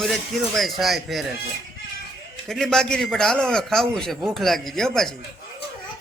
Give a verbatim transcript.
મુરત કીધું ભાઈ સાય ફેરે છે કેટલી બાકી રહી, પણ હાલો હવે ખાવું છે, ભૂખ લાગી ગયો પાછી.